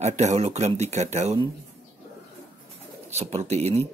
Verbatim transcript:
Ada hologram tiga daun seperti ini.